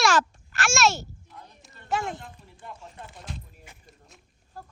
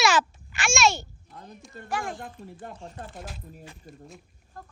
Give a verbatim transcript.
आलंय